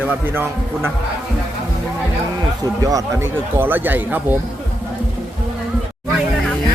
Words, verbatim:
แต่ว่าพี่น้องคุณนะสุดยอดอันนี้คือกอละใหญ่ครับผม